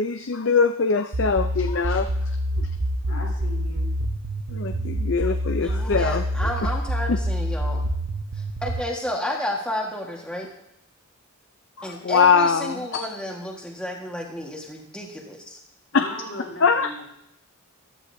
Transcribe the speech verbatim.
You should do it for yourself, you know. I see you. Looking good for yourself. Yeah, I'm, I'm tired of seeing y'all. Okay, so I got five daughters, right? And wow. every single one of them looks exactly like me. It's ridiculous.